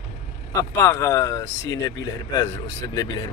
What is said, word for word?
ابار سي نبيل هرباز الاستاذ نبيل هرباز